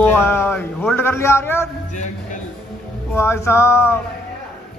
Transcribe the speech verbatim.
Hold कर लिया आर्यन भाई साहब।